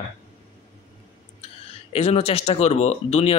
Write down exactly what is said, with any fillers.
এই জন্য চেষ্টা করব দুনিয়া